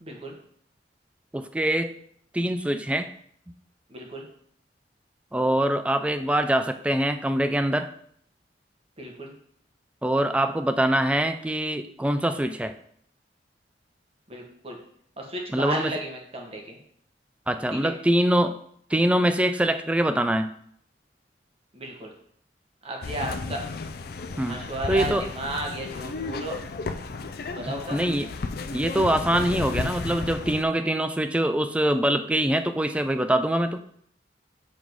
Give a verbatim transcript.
बिल्कुल। उसके तीन स्विच हैं। बिल्कुल। और आप एक बार जा सकते हैं कमरे के अंदर। बिल्कुल। और आपको बताना है कि कौन सा स्विच है। बिल्कुल। और स्विच मतलब बाहर उनमें लगे से हुए कमरे के। अच्छा, ठीक है। मतलब तीनों तीनों में से एक सेलेक्ट करके बताना है। बिल्कुल। अब ये आपका हम्म तो ये मशवरा, तो दिमाग, ये जो बोलो, बताओ सर। नहीं, ये तो आसान ही हो गया ना। मतलब जब तीनों के तीनों स्विच उस बल्ब के ही हैं तो कोई से भाई बता दूंगा मैं तो।